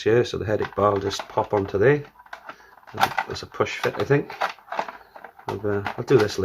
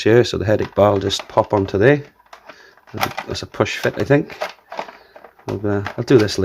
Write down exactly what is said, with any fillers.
here, so the headache bar will just pop onto there. It's a push fit, I think. We'll, uh, I'll do this later.